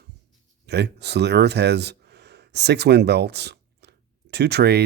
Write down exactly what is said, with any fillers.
Okay, so the Earth has six wind belts, two trades,